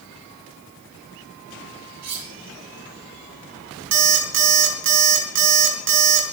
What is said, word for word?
(no speech)